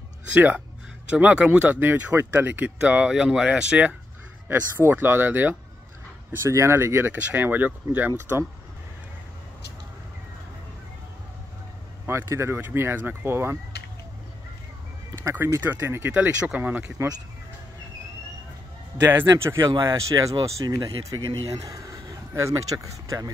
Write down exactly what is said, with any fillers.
Szia! Csak meg akarom mutatni, hogy hogy telik itt a január elseje. Ez Fort Lauderdale, és egy ilyen elég érdekes helyen vagyok, ugye elmutatom. Majd kiderül, hogy mi ez, meg hol van. Meg hogy mi történik itt. Elég sokan vannak itt most. De ez nem csak január elseje, ez valószínűleg minden hétvégén ilyen. Ez meg csak természetesen.